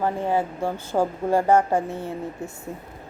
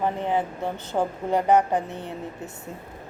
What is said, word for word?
মানে একদম সবগুলা ডাটা নিয়ে নিতেছি।